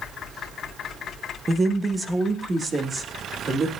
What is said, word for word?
Within these holy precincts, the